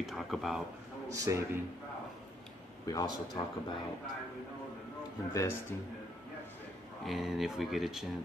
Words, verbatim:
We talk about saving. We also talk about investing. And if we get a chance